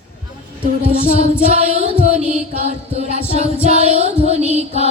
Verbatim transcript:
তোরা সব জয় ধ্বনি কর, তোরা সব জয় ধ্বনি কর।